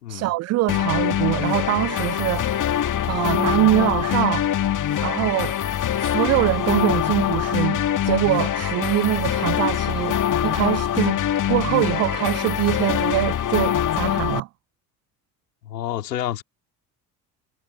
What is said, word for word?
小嗯。热潮一波，然后当时是，呃，男女老少，然后所有人都涌进舞室。结果十一那个长假期一开始就是过后以后开市第一天直接就砸盘了。哦，这样子。